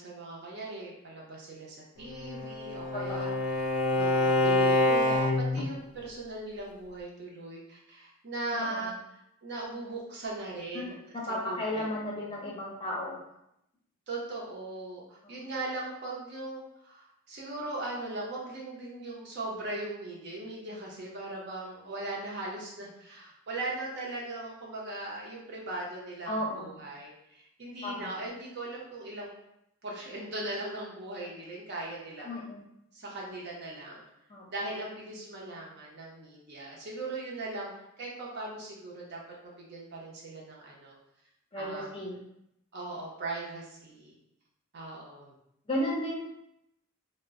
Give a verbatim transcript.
sa mga kunyari palabas sila sa T V o kaya mga pelikula, pati yung personal nilang buhay tuloy na Oo. nabubuksan na Na rin sa public. napapakialaman na din ng ibang tao. Totoo. Yun nga lang 'pag yung siguro ano lang, 'wag lang din yung sobra yung media. Yung media kasi para bang wala na halos na wala na talagang kumbaga yung pribado nilang Oo. buhay. Hindi Tama. na, hindi ko alam kung ilang porsiyento na lang ng buhay nila yung kaya nilang Mm. sa kanila na lang. Opo. Dahil ang bilis malaman ng media. Siguro yun na lang, kahit papaano siguro dapat mabigyan pa rin sila ng ano, um Privacy. oo, privacy. Oo. Gano'n din